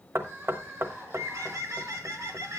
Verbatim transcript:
(no speech)